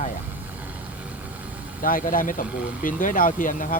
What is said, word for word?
ได้อะได้ก็ได้ไม่สมบูรณ์บินด้วยดาวเทียมนะครับ